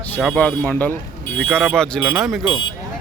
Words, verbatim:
షాబాద్ మండల్, వికారాబాద్ జిల్లానా మీకు?